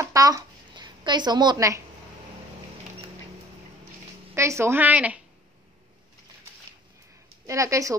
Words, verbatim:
to. Cây số một này. Cây số hai này. Đây là cây số